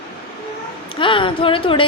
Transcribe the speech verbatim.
हाँ थोड़े थोड़े